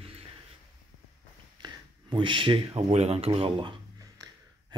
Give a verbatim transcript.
وهالشي أبو لغنك الغلة.